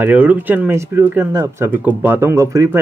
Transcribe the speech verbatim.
हमारे YouTube channel में इस वीडियो के अंदर आप सभी को बताऊंगा फ्री फायर